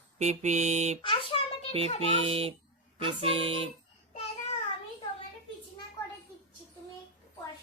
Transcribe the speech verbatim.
পিপ পিপ পিপ পিপ পিপ পিপ